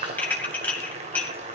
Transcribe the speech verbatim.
(no speech)